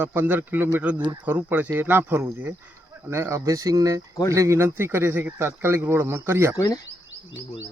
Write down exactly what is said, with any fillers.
પંદર કિલોમીટર દૂર ફરવું પડે છે, એ ના ફરવું જોઈએ. અને અભયસિંહને કોઈ વિનંતી કરીએ છીએ કે તાત્કાલિક રોડ અમલ કરી આપો. કોઈને